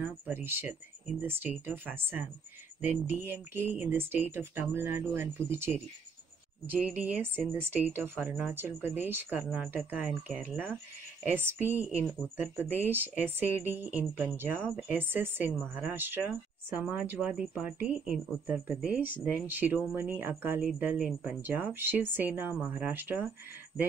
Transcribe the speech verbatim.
Parishad in the state of Assam, then D M K in the state of Tamil Nadu and Puducherry, J D S in the state of Arunachal Pradesh, Karnataka and Kerala, S P in Uttar Pradesh, S A D in Punjab, S S in Maharashtra, Samajwadi Party in Uttar Pradesh, then Shiromani Akali Dal in Punjab, Shiv Sena Maharashtra, then